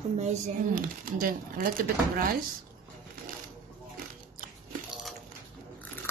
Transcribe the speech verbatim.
Amazing. Mm. And then a little bit of rice.